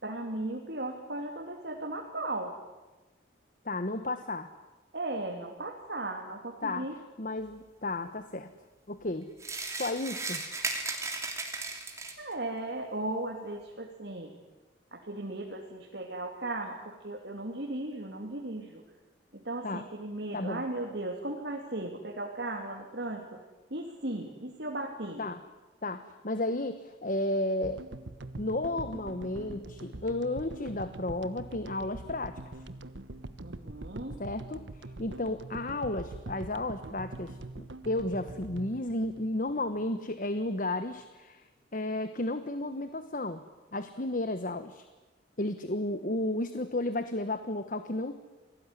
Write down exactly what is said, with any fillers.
Pra mim, o pior que pode acontecer é tomar pau. Tá, não passar. É, não passar, não conseguir. Tá, mas tá, tá certo. Ok. Só isso? É, ou às vezes, tipo assim, aquele medo assim de pegar o carro, porque eu não dirijo, não dirijo. Então, assim, tá, aquele medo, tá, ai meu Deus, como que vai ser? Vou pegar o carro lá no trânsito? E se? E se eu bater? Tá, tá. Mas aí, é, normalmente, antes da prova, tem aulas práticas. Uhum. Certo? Então, aulas, as aulas práticas eu já fiz e, e normalmente é em lugares é, que não tem movimentação. As primeiras aulas. Ele, o, o instrutor ele vai te levar para um local que não